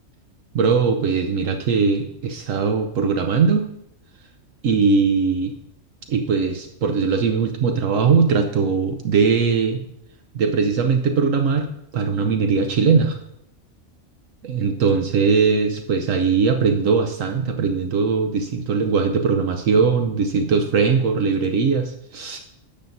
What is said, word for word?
Bro, pues mira que he estado programando y, y pues por decirlo así, mi último trabajo trató de, de precisamente programar para una minería chilena. Entonces, pues ahí aprendo bastante, aprendiendo distintos lenguajes de programación, distintos frameworks, librerías.